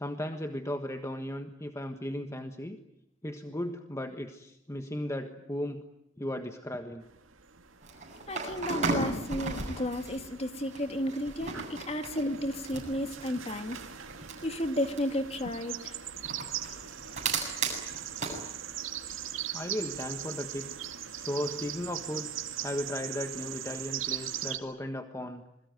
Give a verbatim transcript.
Sometimes a bit of red onion if I am feeling fancy. It's good, but it's missing that whom you are describing. I think the glassy glass is the secret ingredient. It adds a little sweetness and tang. You should definitely try it. I will. Thanks for the tip. So, speaking of food, have you tried that new Italian place that opened up on